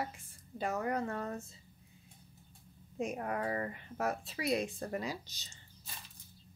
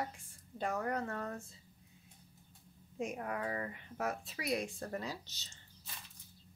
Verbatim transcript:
dollar on those. They are about three eighths of an inch.